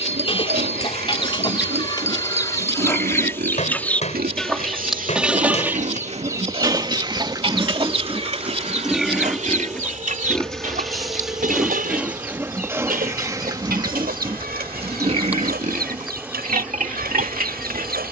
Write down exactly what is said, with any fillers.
(no speech)